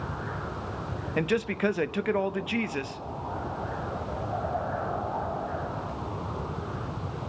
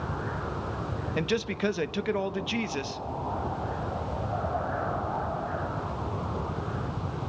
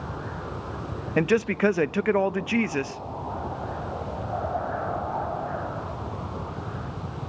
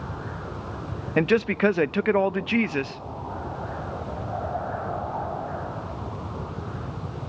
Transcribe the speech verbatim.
And just because I took it all to Jesus,